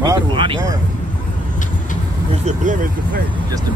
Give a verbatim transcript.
Body was down. It's the blemish, the paint. Just the